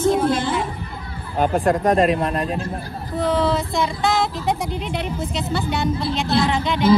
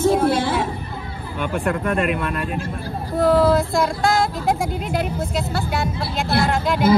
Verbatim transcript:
Kilometer. Nah, peserta dari mana aja nih, Mas? Peserta kita terdiri dari puskesmas dan penggiat olahraga dan